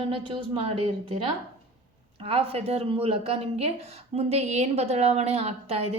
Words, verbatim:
choose ಮಾಡಿರ್ತೀರ ಆ feather ಮೂಲಕ ನಿಮಗೆ ಮುಂದೆ ಏನು ಬದಲಾವಣೆ ಆಗ್ತಾ ಇದೆ,